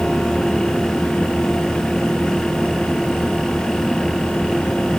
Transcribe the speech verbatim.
(no speech)